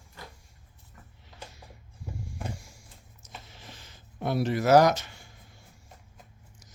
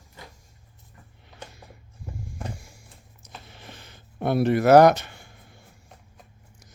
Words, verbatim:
Undo that.